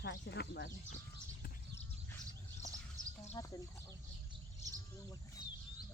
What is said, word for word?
ถ่ายชุดแบบนี้ถ้าเป็นถ่าย